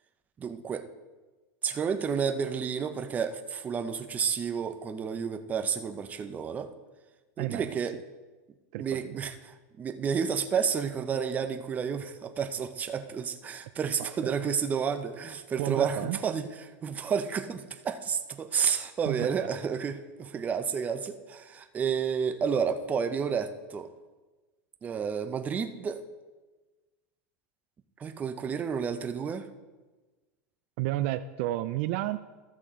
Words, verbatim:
Dunque, sicuramente non è Berlino perché fu l'anno successivo quando la Juve perse col Barcellona. Devo dire Ahimè, sì, che ti mi, ricordo. mi- mi aiuta spesso a ricordare gli anni in cui la Juve ha perso la Champions per Ma rispondere a eh, queste domande, per può trovare un bastare? po' di, un po' di contesto. Va Può bene, bastare. ok, grazie, grazie. E allora, poi abbiamo detto eh, Madrid, poi quali quali erano le altre due? Abbiamo detto Milan